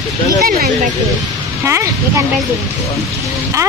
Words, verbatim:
Ikan main batu. Hah? Ikan batu. Ah.